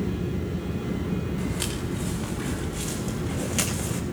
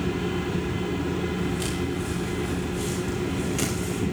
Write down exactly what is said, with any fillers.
(no speech)